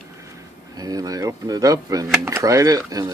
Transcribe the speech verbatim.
And I opened it up and tried it, and